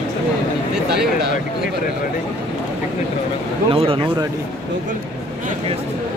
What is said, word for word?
ನೂರ ನೂರ ಅಡಿ